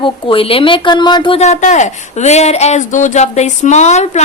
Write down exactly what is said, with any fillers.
वो कोयले में कन्वर्ट हो जाता है, where as those of the small